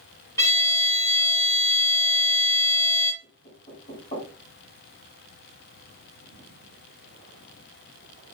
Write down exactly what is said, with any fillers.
(no speech)